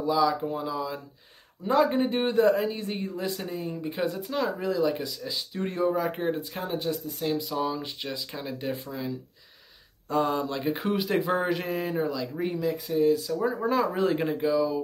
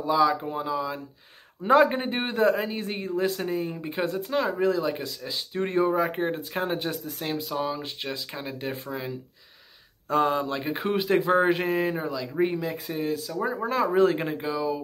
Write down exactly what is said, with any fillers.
a lot going on. I'm not going to do the uneasy listening because it's not really like a, a studio record. It's kind of just the same songs, just kind of different, um, like acoustic version or like remixes. So we're, we're not really going to go